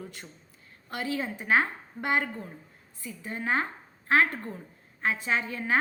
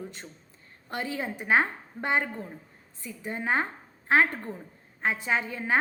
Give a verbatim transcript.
કરું છું. અરિહંતના બાર ગુણ, સિદ્ધના આઠ ગુણ, આચાર્યના